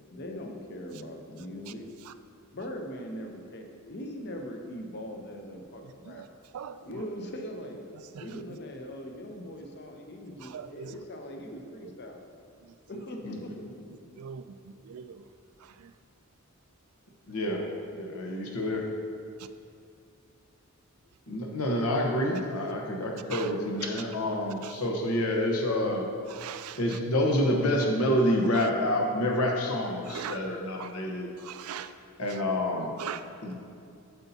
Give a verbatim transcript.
They don't care about the music. Birdman never cared. He never evolved as a fucking rapper. You know what I'm saying? Like, even that uh, Young Boy song, he was just, it sounded like he was freestyle. Yeah. Are you still there? No, no, no, I agree. I, I could, I concur with you, man. Um, so, so yeah, it's uh, it's those are the best melody rap album, rap songs that are nominated, and um,